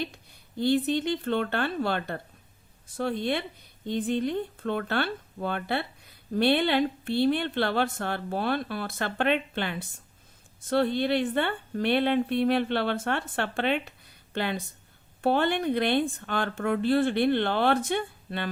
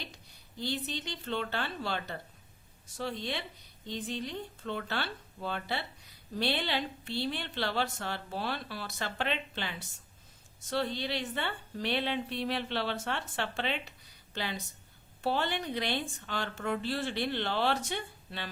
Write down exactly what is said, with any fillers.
it easily float on water. So here easily float on water. Male and female flowers are born or separate plants. So here is the male and female flowers are separate plants. Pollen grains are produced in large number.